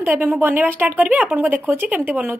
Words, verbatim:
तो एबे मु बनैबा स्टार्ट करबी आपन को देखौची केमती बनौ